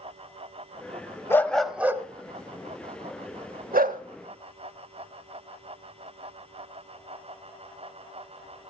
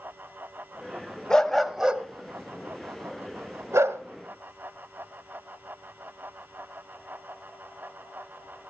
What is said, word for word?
(no speech)